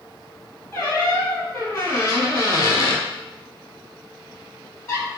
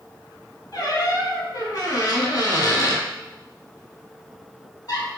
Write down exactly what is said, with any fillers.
(no speech)